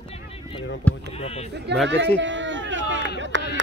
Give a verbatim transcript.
Bakit sih?